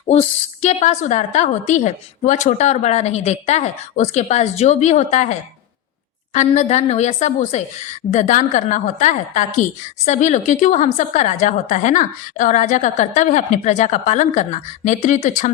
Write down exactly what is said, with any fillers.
उसके पास उदारता होती है, वह छोटा और बड़ा नहीं देखता है। उसके पास जो भी होता है, अन्न धन यह सब उसे दान करना होता है, ताकि सभी लोग, क्योंकि वो हम सब का राजा होता है ना, और राजा का कर्तव्य है अपनी प्रजा का पालन करना। नेतृत्व क्षमता